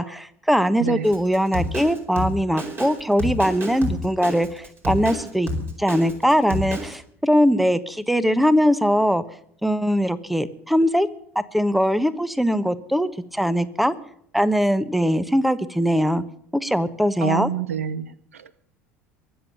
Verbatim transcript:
그 네. 안에서도 우연하게 마음이 맞고 결이 맞는 누군가를 만날 수도 있지 않을까라는 그런 네 기대를 하면서 좀 이렇게 '탐색 같은 걸 해 보시는 것도 좋지 않을까?'라는 네 생각이 드네요. 혹시 아 어떠세요? 네.